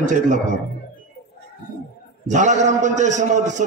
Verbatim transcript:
पंचायतला फार झाला ग्रामपंचायत समाज